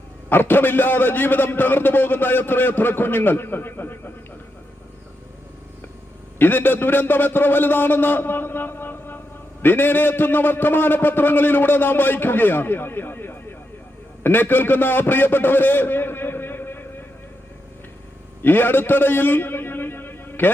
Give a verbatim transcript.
അർത്ഥമില്ലാതെ ജീവിതം തകർന്നു പോകുന്ന എത്രയെത്ര കുഞ്ഞുങ്ങൾ. ഇതിന്റെ ദുരന്തം എത്ര വലുതാണെന്ന് ദിനേന എത്തുന്ന വർത്തമാന പത്രങ്ങളിലൂടെ നാം വായിക്കുകയാണ്. എന്നെ കേൾക്കുന്ന ആ പ്രിയപ്പെട്ടവരെ, ഈ അടുത്തിടയിൽ